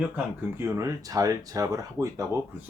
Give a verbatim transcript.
강력한 금기운을 잘 제압을 하고 있다고 볼 수가